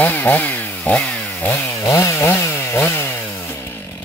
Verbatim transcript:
(no speech)